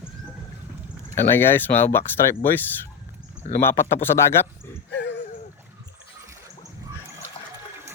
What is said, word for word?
Yan na guys, mga backstripe boys. Lumapat na po sa dagat.